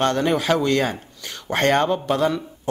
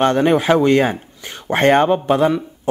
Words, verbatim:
qaadanay waxa weeyaan waxyaabo badan